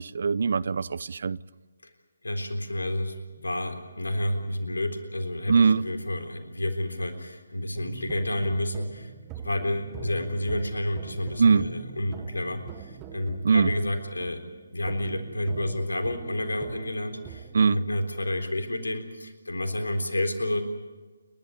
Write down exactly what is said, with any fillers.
äh, niemand, der was auf sich hält. Ja, stimmt schon. Also, es war nachher 'n bisschen blöd. Also, hätte ich auf Mhm. jeden Fall hätten wir auf jeden Fall 'n bisschen intelligenter handeln müssen. War halt 'ne sehr impulsive Entscheidung und das war 'n bisschen, Mhm. äh, unclever. Ähm, aber wie Mhm. gesagt, äh, wir haben die halt über so Werbe Online-Werbung kennengelernt. Wir Mhm. hatten halt zwei, drei Gespräche mit denen. Dann war's irgendwann im Sales-Call so